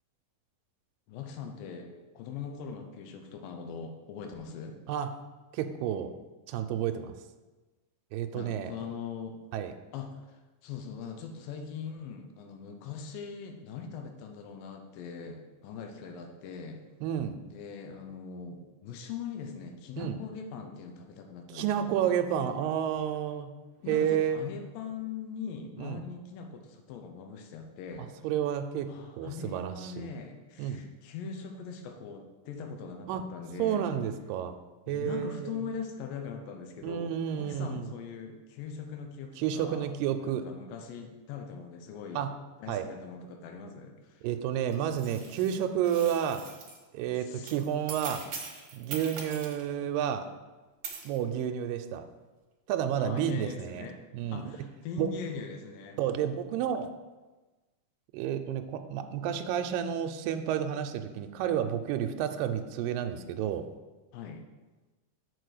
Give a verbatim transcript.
脇さんって子供の頃の給食とかのこと覚えてます？あ、結構、ちゃんと覚えてます。えーとなんか僕あね、の、はい。あ、そうそう、あのちょっと最近、あの昔何食べたんだろうなって考える機会があって、うん、で、あの、無性にですね、きうん。なこ揚げパンっていうの食べたくなったんですよ。きなこ揚げパン。ああ、なんかちょっと揚へえ。げパンにうん。周りにきな粉と砂糖がまぶしてあっあ、て、それは結構素晴あれはらしい。ね、うん。給食でしかこう出たことがなかっあ、たんで、そうなんですか。へなんかふと思い出しえ。て食べたくなったんですけうんど、脇さんもうんうん。そういう給食の記憶と給食のか、記憶。なんか昔食べたものですごいあ、大好きだっはい。たものとかってあります？えっとね、まずね、給食は、えっと、基本は、牛乳は、もう牛乳でした。ただまだああー、いい瓶ですですね。ね。あ、うん。で、僕、瓶牛乳ですね。そうで、僕の、えっとね、こ、ま、昔会社の先輩と話してる時に、彼は僕よりふたつかみっつ上なんですけど、はい。